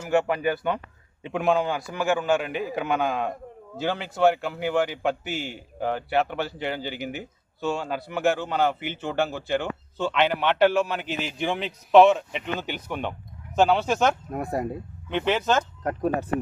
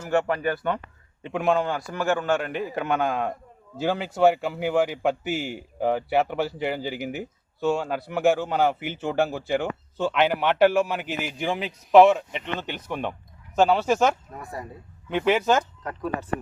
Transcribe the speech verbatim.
గా పనిచేస్తున్నాం. ఇప్పుడు మనం నరసింహ గారు ఉన్నారండి. ఇక్కడ మన జినోమిక్స్ వారి కంపెనీ వారి పత్తి క్షేత్ర ప్రదర్శన చేయడం జరిగింది. సో నరసింహ గారు మన ఫీల్డ్ చూడడానికి వచ్చారు. సో ఆయన మాటల్లో మనకి ఇది జినోమిక్స్ పవర్ ఎట్లనో తెలుసుకుందాం. సార్ నమస్తే. సార్ నమస్తే అండి. మీ పేరు సార్? కట్కు నరసింహ.